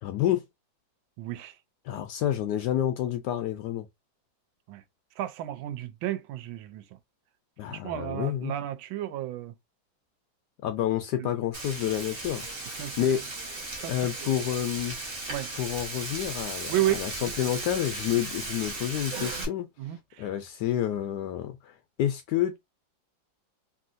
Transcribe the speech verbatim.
Ah bon? Oui, Alors ça, j'en ai jamais entendu parler, vraiment. ouais. Ça, ça m'a rendu dingue quand j'ai j'ai vu ça. Franchement, Bah oui, la, oui. la nature, euh, Ah bah on sait pas c'est grand-chose de la nature. c'est un truc, Mais c'est un euh, truc. pour, euh, Ouais. pour en revenir Oui, à, la à oui. la santé mentale, je me, je me posais une question. Mhm. Euh, c'est euh, est-ce que